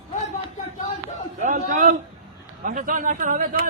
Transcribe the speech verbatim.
চল চল মাস্টার চল মাস্টার হবে চল